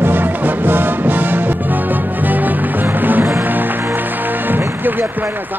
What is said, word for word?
演技よくやってまいりました。